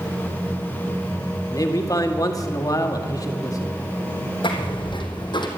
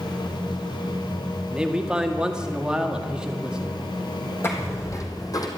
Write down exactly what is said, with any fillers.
May we find once in a while a patient listener.